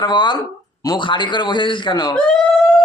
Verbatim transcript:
বল, মুখ হাড়ি করে বসেছিস কেন?